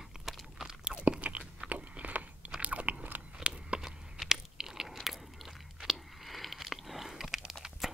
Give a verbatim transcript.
(no speech)